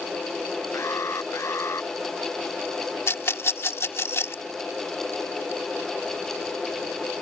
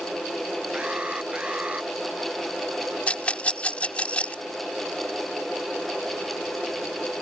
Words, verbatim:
(no speech)